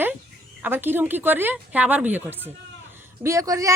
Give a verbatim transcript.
আবার কিরম কি করে হ্যাঁ আবার বিয়ে করছে বিয়ে করে